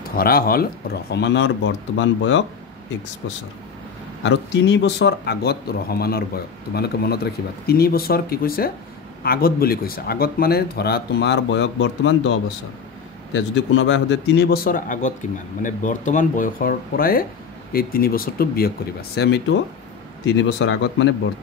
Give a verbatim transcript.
ধৰা হ'ল ৰহমানৰ বৰ্তমান বয়স এক্স বছৰ আৰু তিনি বছৰ আগত ৰহমানৰ বয়স তোমালোকে মনত ৰাখিবা তিনি বছৰ কি কৈছে আগত বুলি কৈছে আগত মানে ধৰা তোমাৰ বয়স বৰ্তমান দহ বছৰ তে যদি কোনোবাই হতে তিনি বছৰ আগত কিমান মানে বৰ্তমান বয়সৰ পৰাই এই তিনি বছৰটো বিয়োগ কৰিবা সেম এটো তিনি বছৰ আগত মানে